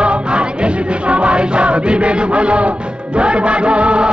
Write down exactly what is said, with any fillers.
এসেছে সবাই সব বিভেদ হলো জোট বাঁধো।